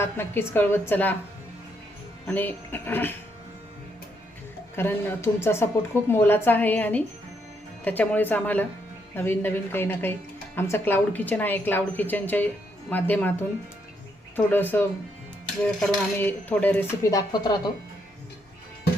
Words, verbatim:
नक्कीच कळवत चला आणि कारण तुमचा सपोर्ट खूप मोलाचा आहे आणि त्याच्यामुळेच आम्हाला नवीन नवीन काही ना काही आमचं क्लाउड किचन आहे. क्लाउड किचनच्या माध्यमातून थोडंसं वेळ काढून आम्ही थोड्या रेसिपी दाखवत राहतो.